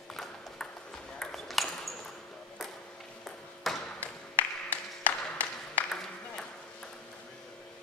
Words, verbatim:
(no speech)